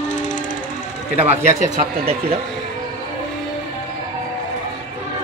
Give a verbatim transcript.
এটা বাকি আছে, ছাদটা দেখিয়ে দাও।